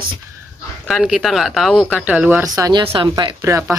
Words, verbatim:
kan kita nggak tahu kadaluarsanya sampai berapa